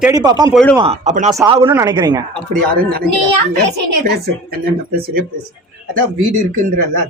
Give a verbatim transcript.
தேடி பார்ப்பான் போயிடுவான். அப்ப நான் சாகணும்னு நினைக்கிறீங்க? அப்படி யாரும் நினைக்கிறேன். பேசு என்னென்ன பேசுறே பேசு. அதான் வீடு இருக்குன்றல